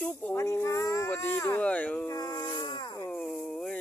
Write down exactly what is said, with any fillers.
จุ๊บโอ้สวัสดีด้วยโอ้